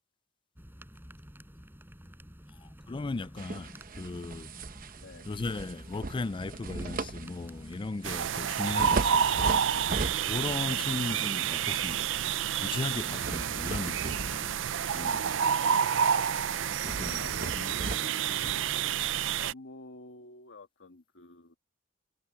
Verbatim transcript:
그러면 약간 그 요새 워크앤라이프 밸런스 뭐 이런 게 중요하다. 그런 측면이 좀 어떻습니까? 유지하기 바빠요. 이런 느낌. 업무의 어떤 그